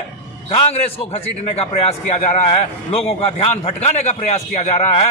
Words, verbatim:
कांग्रेस को घसीटने का प्रयास किया जा रहा है, लोगों का ध्यान भटकाने का प्रयास किया जा रहा है।